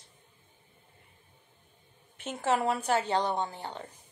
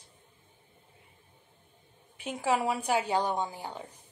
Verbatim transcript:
Pink on one side, yellow on the other.